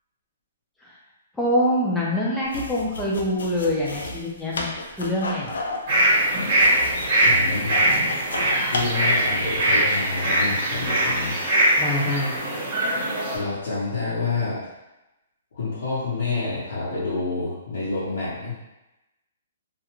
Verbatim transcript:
พงษ์หนังเรื่องแรกที่พงษ์เคยดูเลยอะในชีวิตเนี้ยมันคือเรื่องอะไรหนังเรื่องแรกที่เรื่องไทยก็เรื่องหนังเรื่องแชมป์ใช่ไหมได้ได้เราจำได้ว่าคุณพ่อคุณแม่เนี่ยพาไปดูในโรงหนัง